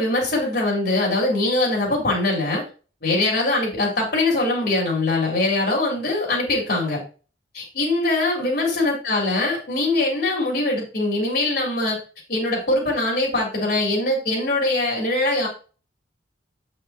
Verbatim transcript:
விமர்சனத்த வந்து அதாவது நீங்க அந்த தப்ப பண்ணல. வேற யாராவது அனுப்பி அது தப்புன்னு சொல்ல முடியாது நம்மளால. வேற யாரோ வந்து அனுப்பியிருக்காங்க. இந்த விமர்சனத்தால நீங்க என்ன முடிவு எடுத்தீங்க? இனிமேல் நம்ம என்னோட பொறுப்ப நானே பார்த்துக்கிறேன். என்ன என்னுடைய நிழல